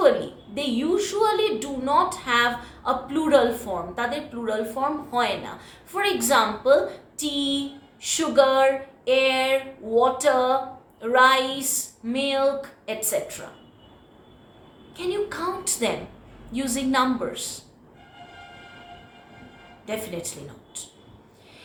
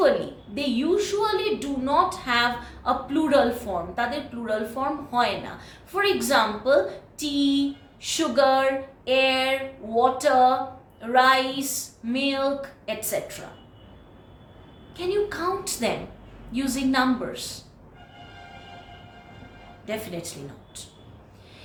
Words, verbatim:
they usually do not have a plural form. তাদের plural form হয় না. For example, tea, sugar, air, water, rice, milk, et cetera. Can you count them using numbers? Definitely not.